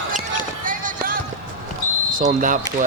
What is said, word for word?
So on that play,